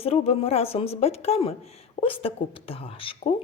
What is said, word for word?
Зробимо разом з батьками ось таку пташку.